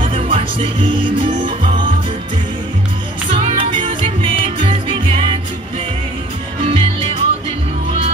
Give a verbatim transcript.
and watch the emu all the day. Some the music makers began to play.